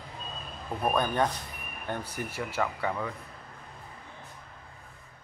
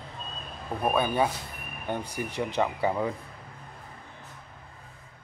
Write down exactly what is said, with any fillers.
ủng hộ em nhé. Em xin trân trọng cảm ơn.